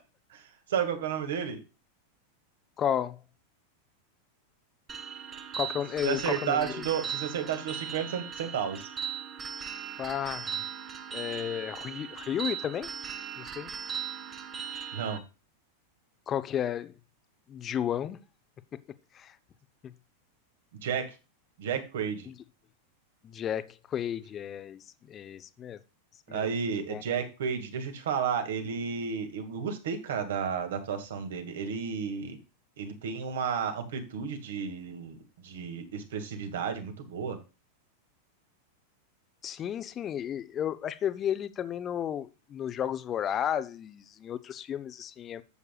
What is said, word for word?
Sabe qual que é o nome dele? Qual? Qual que é o... Se você acertar, te dou, se você acertar, te dou cinquenta centavos. Ah, é... Ryui também? Não sei. Não. Qual que é? João? Jack. Jack Quaid. Jack Quaid, é isso, é isso mesmo. Aí, Jack Quaid, deixa eu te falar, ele... Eu gostei, cara, da, da atuação dele. Ele, ele tem uma amplitude de, de expressividade muito boa. Sim, sim. Eu acho que eu vi ele também no, nos Jogos Vorazes, em outros filmes, assim. É,